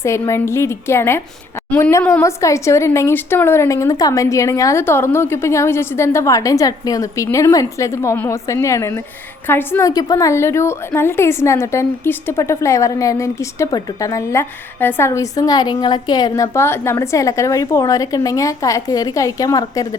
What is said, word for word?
എക്സൈറ്റ്മെൻറ്റിൽ ഇരിക്കുകയാണ്. മുന്നേ മോമോസ് കഴിച്ചവരുണ്ടെങ്കിൽ ഇഷ്ടമുള്ളവരുണ്ടെങ്കിൽ ഒന്ന് കമൻറ്റ് ചെയ്യണം. ഞാനത് തുറന്നു നോക്കിയപ്പോൾ ഞാൻ വിചാരിച്ചത് എന്താ വടയും ചട്നിയൊന്നു, പിന്നെയാണ് മനസ്സിലായത് മോമോസ് തന്നെയാണെന്ന്. കഴിച്ച് നോക്കിയപ്പോൾ നല്ലൊരു നല്ല ടേസ്റ്റ് ഉണ്ടായിരുന്നു കേട്ടോ. എനിക്ക് ഇഷ്ടപ്പെട്ട ഫ്ലേവർ തന്നെയായിരുന്നു, എനിക്ക് ഇഷ്ടപ്പെട്ടു കേട്ടോ. നല്ല സർവീസും കാര്യങ്ങളൊക്കെ ആയിരുന്നു. അപ്പോൾ നമ്മുടെ ചേലക്കര വഴി പോണവരൊക്കെ ഉണ്ടെങ്കിൽ കയറി കഴിക്കാൻ മറക്കരുത്.